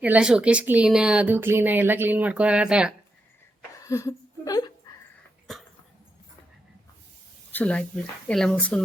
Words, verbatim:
ಎಲ್ಲ showcase clean, ಅದು clean, ಎಲ್ಲ ಕ್ಲೀನ್ ಮಾಡ್ಕೊಳತ್ತಾಳ. ಚಲೋ ಆಯ್ತು ಬಿಡ್ರಿ, ಎಲ್ಲ ಮುಗಿಸ್ಕೊಂಡು